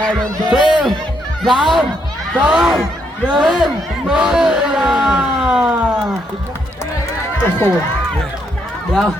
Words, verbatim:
สี่สามสองหนึ่งหมดเวลาโอ้โหเดี๋ยว